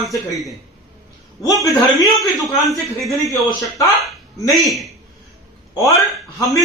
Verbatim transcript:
से खरीदें, वो विधर्मियों की दुकान से खरीदने की आवश्यकता नहीं है। और हमने